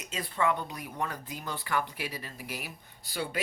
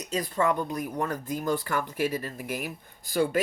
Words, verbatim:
is probably one of the most complicated in the game. So basically